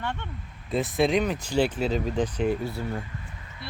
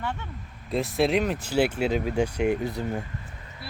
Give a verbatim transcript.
Anladın mı? Göstereyim mi çilekleri bir de şey üzümü?